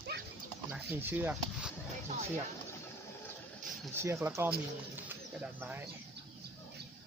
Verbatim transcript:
นะมีเชือกมีเชือกมีเชือกแล้วก็มีกระดานไม้